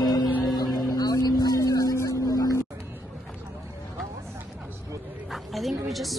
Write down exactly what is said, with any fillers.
I think we just